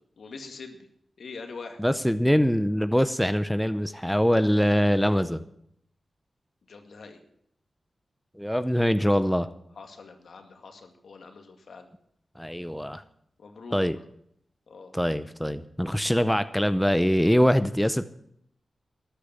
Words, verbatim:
وميسيسيبي. ايه انا واحد. بس اتنين، بص احنا مش هنلبس حاجة. هو ال- الامازون. جواب نهائي. يا ابني ان شاء الله. حصل يا ابن عمي، حصل، هو الامازون فعلا. ايوه. مبروك. طيب اه. طيب طيب هنخش لك بقى على الكلام بقى. ايه ايه وحدة قياس